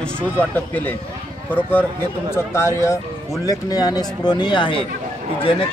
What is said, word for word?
Shoes वाटप केले। खरोखर हे तुमचं कार्य उल्लेखनीय आणि स्पृहणीय आहे की जेणे